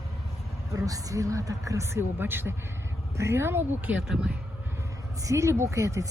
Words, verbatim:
Розцвіла так красиво, бачите, прямо букетами. Цілі букети,